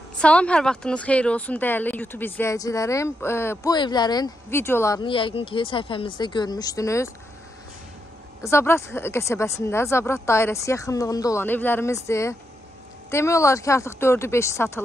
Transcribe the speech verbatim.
Salam, hər vaxtınız xeyir olsun dəyərli YouTube izləyicilərim. Bu evlərin videolarını yəqin ki səhifəmizdə görmüşdünüz. Zabrat qəsəbəsində, Zabrat dairəsi yaxınlığında olan evlərimizdir. Demək olar ki, artıq dördü beşi satılıb.